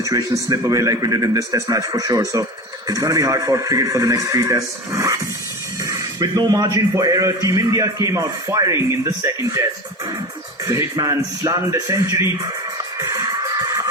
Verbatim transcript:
situations slip away like we did in this test match for sure. So it's going to be hard for cricket for the next three tests. With no margin for error, Team India came out firing in the second test. The hitman slammed a century